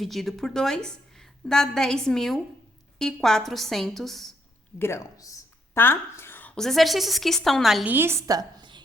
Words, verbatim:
dividido por dois, dá dez mil e quatrocentos grãos, tá? Os exercícios que estão na lista,